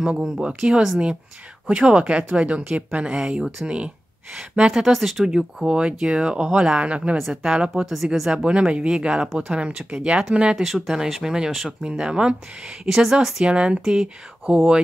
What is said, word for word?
magunkból kihozni, hogy hova kell tulajdonképpen eljutni. Mert hát azt is tudjuk, hogy a halálnak nevezett állapot az igazából nem egy végállapot, hanem csak egy átmenet, és utána is még nagyon sok minden van. És ez azt jelenti, hogy